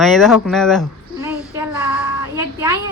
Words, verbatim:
અહીંયા દાવ ના દાવ નહીં પેલા એક ત્યાં